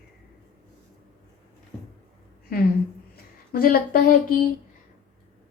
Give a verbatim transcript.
हम्म मुझे लगता है कि